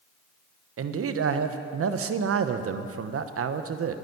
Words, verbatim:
Indeed, I have never seen either of them from that hour to this.